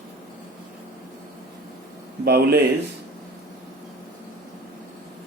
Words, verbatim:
Bowles